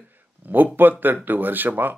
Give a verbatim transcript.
முப்பத்தெட்டு வருஷமா